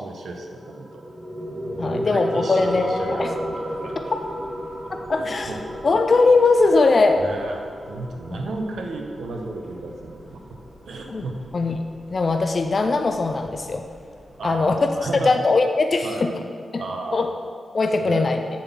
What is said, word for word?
面白いですね、本当。はい、でももうこれね。わかりますそれ。何回同じこと聞いたんですか。でも私旦那もそうなんですよ。あの靴下ちゃんと置いてて置いてくれないって。